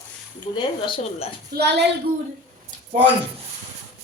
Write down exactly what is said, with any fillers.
গুড়ের রসগোল্লা, লালের গুড়, পন